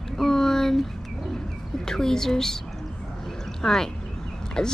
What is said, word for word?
on the tweezers. All right.